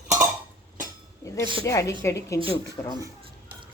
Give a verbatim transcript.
இதை இப்படி அடிக்கடி கிண்டி விட்டுக்கிறோம்.